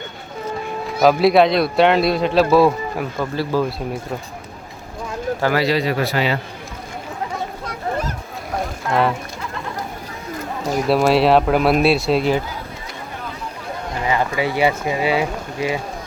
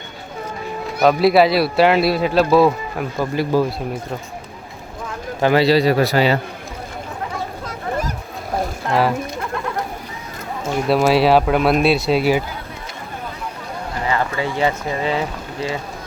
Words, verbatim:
Public આજે ઉત્તરાયણ દિવસ એટલે બહુ એમ પબ્લિક બહુ છે મિત્રો, તમે જોઈ શકો છો અહીંયા. હા એકદમ અહીંયા આપણે મંદિર છે ગેટ, અને આપણે ગયા છે હવે જે